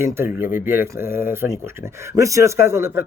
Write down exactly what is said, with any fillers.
інтерв'ю ви Берег Сонікушкіної. Ви всі розказували про